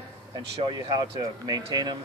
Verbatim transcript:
and show you how to maintain them,